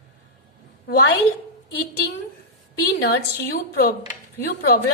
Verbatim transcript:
While eating peanuts, you, prob- you probably